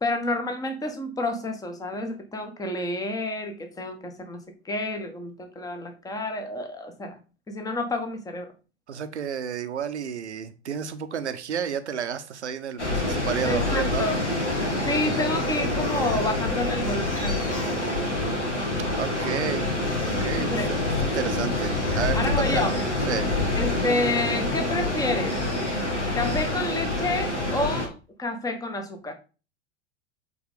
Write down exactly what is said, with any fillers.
pero normalmente es un proceso, ¿sabes? Que tengo que leer, que tengo que hacer no sé qué, y luego me tengo que lavar la cara, o sea, que si no, no apago mi cerebro. O sea que igual y tienes un poco de energía y ya te la gastas ahí en el proceso para ir a dormir, Exacto. ¿no? Sí, tengo que ir como bajando en el volumen. Ok, ok, Sí. está interesante. A ver, te Ahora voy toca. yo. Sí. Este, ¿qué prefieres? ¿Café con leche o café con azúcar?